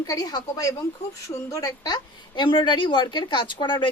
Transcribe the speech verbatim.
হাকোবা এবং খুব সুন্দর একটা এমব্রয়ডারি ওয়ার্কের কাজ করা রয়েছে।